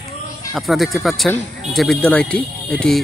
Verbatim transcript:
আপনারা দেখতে পাচ্ছেন যে বিদ্যালয়টি এটি